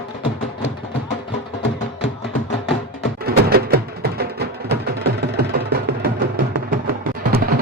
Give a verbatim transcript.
(no speech)